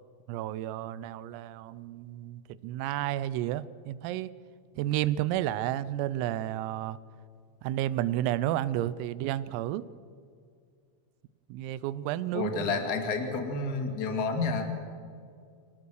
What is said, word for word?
rồi ờ, nào là ừm, thịt nai hay gì á, em thấy em nghe em không thấy lạ nên là ờ, anh em mình cái nào nếu ăn được thì đi ăn thử. Nghe cũng quán nước Ồ, Đà Lạt cũng anh thấy cũng nhiều món nha.